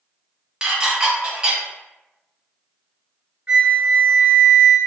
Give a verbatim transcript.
(no speech)